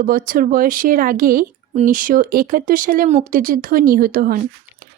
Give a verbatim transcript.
বছর বয়সের আগেই উনিশশো একাত্তর সালে মুক্তিযুদ্ধ নিহত হন।